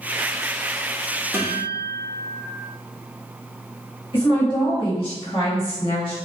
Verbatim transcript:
It's my doll, baby, she cried and snatched